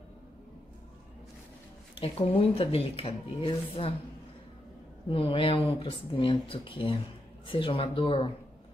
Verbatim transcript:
É com muita delicadeza, não é um procedimento que seja uma dor